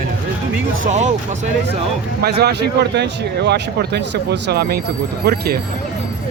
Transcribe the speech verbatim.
Domingo sol, passou a eleição. Mas eu acho importante, eu acho importante o seu posicionamento, Guto. Por quê?